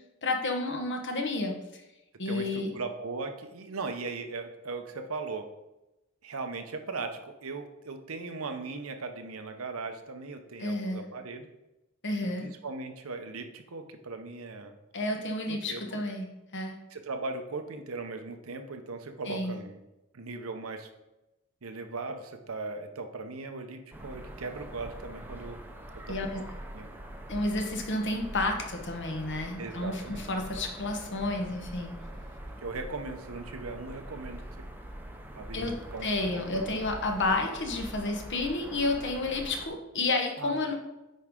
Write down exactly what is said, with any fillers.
pra ter uma uma academia. Pra ter uma E estrutura boa que e não, e aí é é o que você falou, realmente é prático. Eu eu tenho uma mini academia na garagem também, eu tenho alguns Aham. aparelhos, Aham. principalmente o elíptico, que pra mim é É, eu tenho um elíptico eu também. É. você trabalha o corpo inteiro ao mesmo tempo, então você coloca Sim. no nível mais elevado, você tá então pra mim é o elíptico, ele quebra o galho também quando eu tô E é um ex com é um exercício que não tem impacto também, né, então não não Exatamente. força articulações, enfim. Eu recomendo, se não tiver um, eu recomendo que você Eu averiguar um tenho, eu tenho a a bike de fazer spinning e eu tenho o elíptico, e aí Ah. como eu não